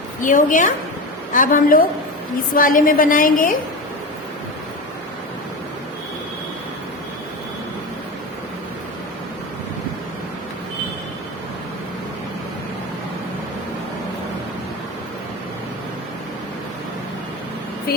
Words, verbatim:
ये हो गया। अब हम लोग इस वाले में बनाएंगे।